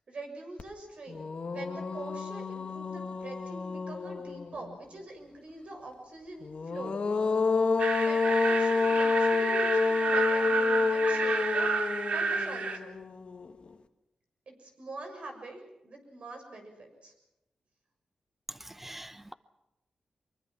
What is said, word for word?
reduce the strain. When the posture improve, the breathing become a deeper, which is increase the oxygen flow. When the posture gradually become better and shoulder focus also, it's small habit with mass benefits.